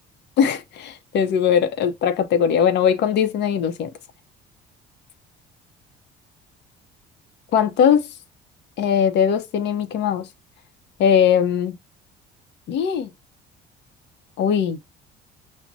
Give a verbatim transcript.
Es ver otra categoría. Bueno, voy con Disney doscientos. ¿Cuántos eh, dedos tiene Mickey Mouse? Em, ¡ih! Uy,